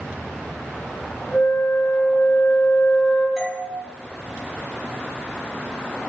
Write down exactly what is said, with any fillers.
(no speech)